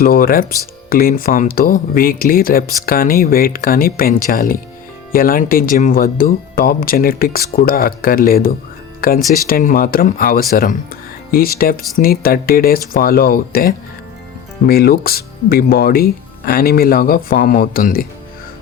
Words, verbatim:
Slow reps clean ఫామ్తో weekly reps కానీ wait కానీ పెంచాలి. ఎలాంటి జిమ్ వద్దు, టాప్ జెనెటిక్స్ కూడా అక్కర్లేదు, కన్సిస్టెంట్ మాత్రం అవసరం. ఈ స్టెప్స్ని థర్టీ డేస్ ఫాలో అవుతే మీ లుక్స్, మీ బాడీ యానిమీ లాగా ఫామ్ అవుతుంది.